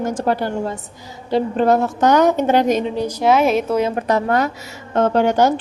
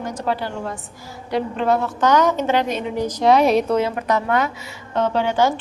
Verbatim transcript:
dengan cepat dan luas. Dan beberapa fakta internet di Indonesia, yaitu yang pertama, eh, pada tahun